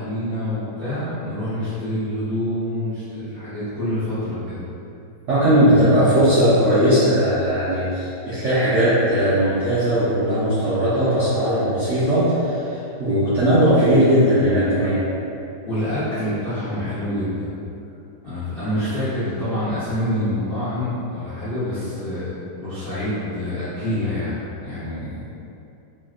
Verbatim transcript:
أهالينا وبتاع، نروح نشتري الهدوم ونشتري الحاجات كل فترة كده. آه، كمان بتبقى فرصة كويسة يعني، بتلاقي حاجات ممتازة وكلها مستوردة بأسعار بسيطة، وتنوع كبير جدا هناك كمان. والأكل بتاعهم حلو جدا. أنا ف... أنا مش فاكر طبعا أسامي المطاعم ولا حاجة، بس بورسعيد أكيلة يعني يعني